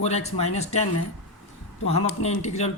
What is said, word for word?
four x minus ten है, तो हम अपने इंटीग्रल